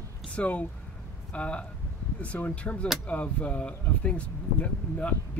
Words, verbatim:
So, uh, so in terms of of, uh, of things not